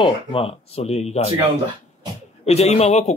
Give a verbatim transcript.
まあ、それ以外。違うんだ。じゃあ今はここ